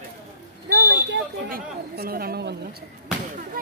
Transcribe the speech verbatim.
কোনো রান্না বন্ধ